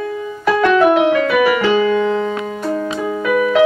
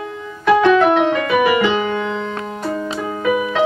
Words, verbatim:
(no speech)